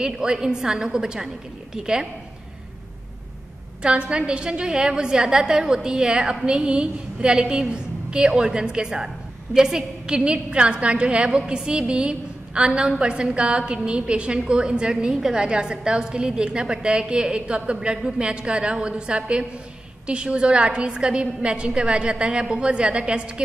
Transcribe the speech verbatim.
और इंसानों को बचाने के लिए, ठीक है। ट्रांसप्लांटेशन जो है वो ज़्यादातर होती है अपने ही रिलेटिव्स के ऑर्गन्स के साथ। जैसे किडनी ट्रांसप्लांट जो है वो किसी भी अननोन पर्सन का किडनी पेशेंट को इंसर्ट नहीं कराया जा सकता। उसके लिए देखना पड़ता है कि एक तो आपका ब्लड ग्रुप मैच कर रहा हो, दूसरा आपके टिश्यूज़ और आर्टरीज का भी मैचिंग करवाया जाता है। बहुत ज़्यादा टेस्ट के